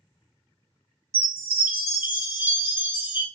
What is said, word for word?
(no speech)